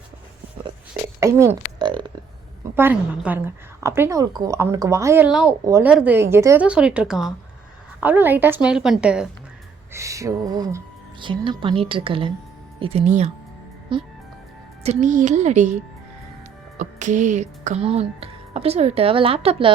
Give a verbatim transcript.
ஐ மீன் பாருங்கள் மேம் பாருங்கள் அப்படின்னு அவருக்கு அவனுக்கு வாயெல்லாம் உலருது, எதோ எதோ சொல்லிகிட்ருக்கான். அவ்வளோ லைட்டாக ஸ்மெல் பண்ணிட்டு, ஷோ என்ன பண்ணிகிட்ருக்கலன், இது நீயா? ம் இது நீ இல்லடி, ஓகே கமான் அப்படி சொல்லிட்டு அவள் லேப்டாப்பில்